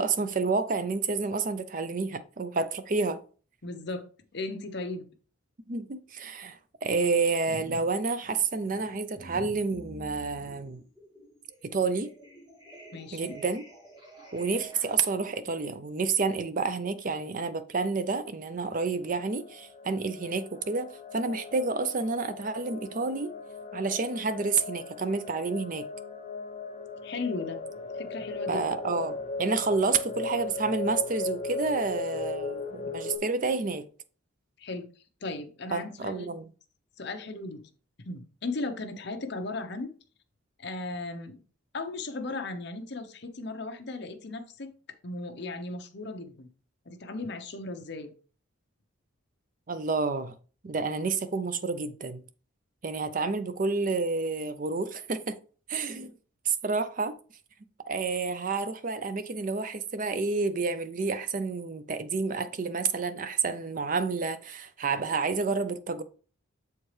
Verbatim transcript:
اصلا في الواقع ان انت لازم اصلا تتعلميها وهتروحيها. بالظبط. انتي طيب؟ إيه لو انا حاسه ان انا عايزه اتعلم آه، ايطالي ماشي. جدا، ونفسي اصلا اروح ايطاليا، ونفسي انقل بقى هناك. يعني انا ببلان لده ان انا قريب يعني انقل هناك وكده. فانا محتاجه اصلا ان انا اتعلم ايطالي علشان هدرس هناك، اكمل تعليمي هناك. حلو، ده فكرة حلوة فا جدا. اه يعني انا خلصت كل حاجه، بس هعمل ماسترز وكده، آه، الماجستير بتاعي هناك. حلو. طيب انا عندي فان شاء سؤال، الله. سؤال حلو ليكي. انت لو كانت حياتك عبارة عن آم، او مش عبارة عن، يعني انت لو صحيتي مرة واحدة لقيتي نفسك م- يعني مشهورة جدا، هتتعاملي مع الشهرة ازاي؟ الله، ده انا نفسي اكون مشهوره جدا. يعني هتعامل بكل غرور بصراحه. آه هروح بقى الاماكن اللي هو احس بقى ايه بيعملوا لي احسن تقديم اكل مثلا، احسن معامله. هبقى عايزه اجرب التجربه